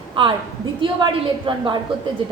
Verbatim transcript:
আর দ্বিতীয়বার ইলেকট্রন বার করতে যেটা